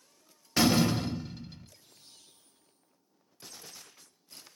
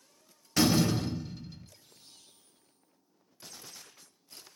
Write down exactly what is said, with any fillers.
(no speech)